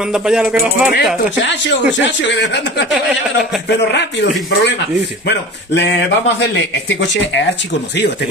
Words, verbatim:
Anda para allá lo que haga falta. Chacho, chacho, que le dan para allá, pero, pero rápido, sin problema. Sí, sí. Bueno, le vamos a hacerle, este coche es archiconocido, este